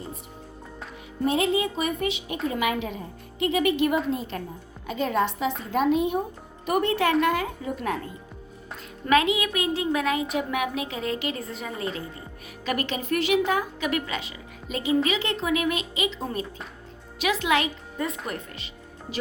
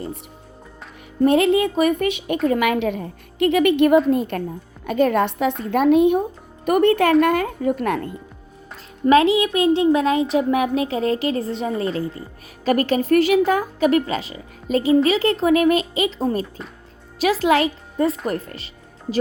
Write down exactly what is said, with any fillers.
मेरे लिए कोई फिश एक रिमाइंडर है कि कभी गिव अप नहीं करना। अगर रास्ता सीधा नहीं हो तो भी तैरना है, रुकना नहीं। मैंने ये पेंटिंग बनाई जब मैं अपने करियर के डिसीजन ले रही थी। कभी कन्फ्यूजन था, कभी प्रेशर, लेकिन दिल के कोने में एक उम्मीद थी, जस्ट लाइक दिस कोई फिश।